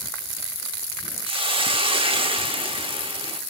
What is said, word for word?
(no speech)